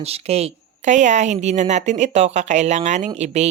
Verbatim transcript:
sponge cake. Kaya hindi na natin ito kakailanganing i-bake.